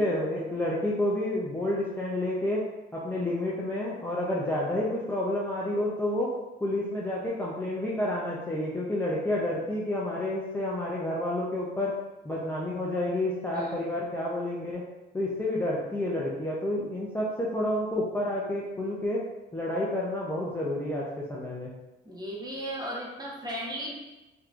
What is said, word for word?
एक लड़की को भी बोल्ड स्टैंड लेके अपने लिमिट में, और अगर ज्यादा ही कुछ प्रॉब्लम आ रही हो तो वो पुलिस में जाके कंप्लेंट भी कराना चाहिए, क्योंकि लड़कियां डरती कि हमारे इससे हमारे घर वालों के ऊपर बदनामी हो जाएगी, स्टार परिवार क्या बोलेंगे, तो इससे भी डरती है लड़कियां। तो इन सब से थोड़ा उनको ऊपर आके खुल के लड़ाई करना बहुत जरूरी है आज के समय में। ये भी है, और इतना फ्रेंडली